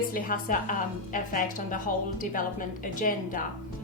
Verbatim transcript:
It has an um, effect on the whole development agenda.